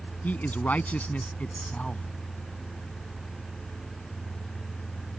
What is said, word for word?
He is righteousness itself.